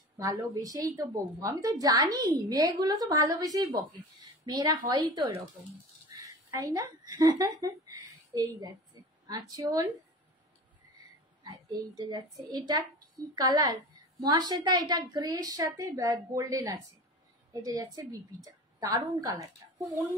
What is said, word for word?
ভালোবেসেই তো বকবো, আমি তো জানি মেয়েগুলো তো ভালোবেসেই বকে, মেয়েরা হয় তো এরকম, তাই না? এই যাচ্ছে আঁচল, আর এইটা যাচ্ছে, এটা কি কালার মহাশ্বেতা? এটা গ্রের সাথে গোল্ডেন আছে, এটা যাচ্ছে বিপিটা, দারুণ কালারটা, খুব